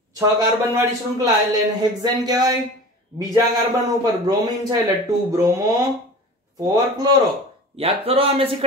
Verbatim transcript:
છ કાર્બન વાળી શૃંખલા એટલે એને હેક્ઝેન કહેવાય. બીજા કાર્બન ઉપર બ્રોમિન છે એટલે ટુ બ્રોમો ફોર ક્લોરો. યાદ કરો અમે